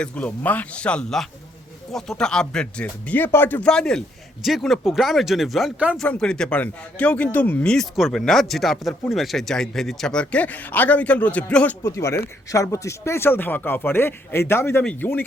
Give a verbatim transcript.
ড্রেসগুলো মাশাআল্লাহ কতটা আপডেট ড্রেস, বিয়ে পার্টি ব্রাইডাল যে কোনো প্রোগ্রামের জন্য ব্র্যান্ড কনফার্ম করে নিতে পারেন, কেউ কিন্তু মিস করবেন না। যেটা আপনাদের পূর্ণিমার সাথে জাহিদ ভাই দিচ্ছে আপনাদেরকে আগামীকাল রয়েছে বৃহস্পতিবারের সর্বোচ্চ স্পেশাল ধামাকা অফারে এই দামি দামি ইউনিক